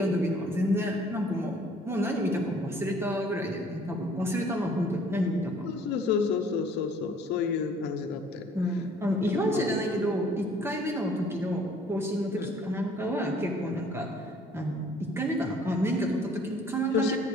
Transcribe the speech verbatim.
の時のは全然なんかもうもう何見たか忘れたぐらいだよね。多分忘れたのは本当に何見たか。そうそうそうそうそうそうそういう感じだったよ。うん、あの違反者じゃないけどいっかいめの時の更新の時かなんかは結構なんかあのいっかいめかな、あ免許取った時かなんかで